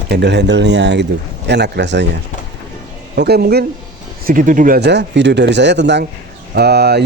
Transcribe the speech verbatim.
handle-handlenya gitu, enak rasanya. Oke, mungkin segitu dulu aja video dari saya tentang uh,